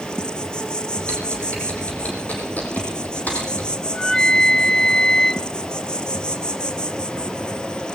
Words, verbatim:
(no speech)